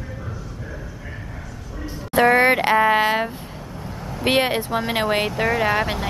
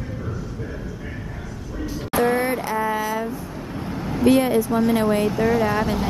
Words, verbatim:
third Avenue. Via is one minute away. third Avenue and